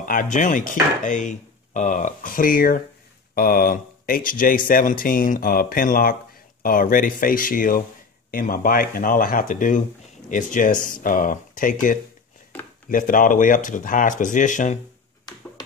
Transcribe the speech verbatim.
I generally keep a uh, clear uh, H J seventeen uh, Penlock uh, ready face shield in my bike, and all I have to do is just uh, take it, lift it all the way up to the highest position,